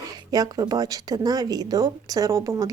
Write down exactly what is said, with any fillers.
Як ви бачите на відео, це робимо